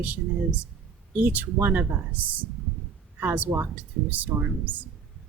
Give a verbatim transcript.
is each one of us has walked through storms.